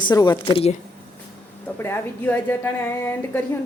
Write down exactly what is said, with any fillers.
શરૂઆત કરીએ. તો આપણે આ વિડીયો આજે અટાણે એન્ડ કર્યો.